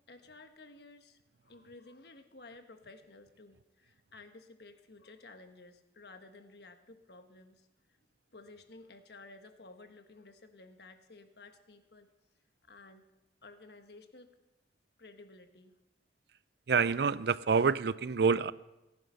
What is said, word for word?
H R careers increasingly require professionals to anticipate future challenges rather than react to problems, positioning H R as a forward looking discipline that safeguards people and organizational credibility. Yeah, you know, the forward looking role